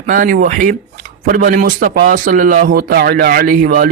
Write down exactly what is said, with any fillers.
Rahmanir Rahim for Bani Mustafa sallallahu ta'ala alayhi wa